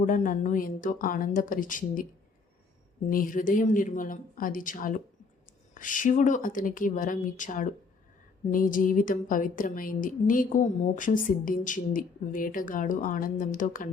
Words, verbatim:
కూడా నన్ను ఎంతో ఆనందపరిచింది. నీ హృదయం నిర్మలం, అది చాలు. శివుడు అతనికి వరం ఇచ్చాడు. నీ జీవితం పవిత్రమైంది, నీకు మోక్షం సిద్ధించింది. వేటగాడు ఆనందంతో కన్ను